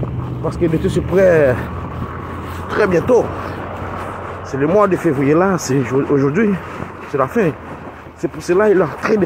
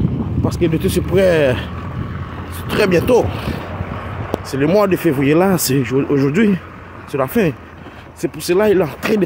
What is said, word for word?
Parce que l'été c'est prêt, c'est très bientôt. C'est le mois de février là, c'est aujourd'hui, c'est la fin. C'est pour cela qu'il est en train de